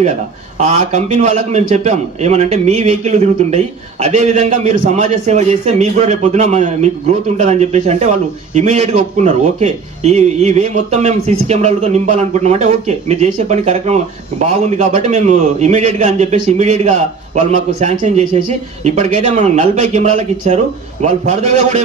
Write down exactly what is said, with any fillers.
కదా ఆ కంపెనీ వాళ్ళకి మేము చెప్పాము ఏమనంటే మీ వెహికల్ తిరుగుతుంటాయి అదే విధంగా మీరు సమాజ సేవ చేస్తే మీకు కూడా రేపు పొద్దున మీకు గ్రోత్ ఉంటుందని చెప్పేసి అంటే వాళ్ళు ఇమీడియట్ గా ఒప్పుకున్నారు. ఓకే ఈ ఈ వే మొత్తం మేము సీసీ కెమెరాలతో నింపాలనుకుంటున్నాం అంటే ఓకే మీరు చేసే పని కార్యక్రమం బాగుంది కాబట్టి మేము ఇమీడియట్ గా అని చెప్పేసి ఇమీడియట్ గా వాళ్ళు మాకు శాంక్షన్ చేసేసి ఇప్పటికైతే మనం నలభై కెమెరాలకు ఇచ్చారు. వాళ్ళు ఫర్దర్ గా కూడా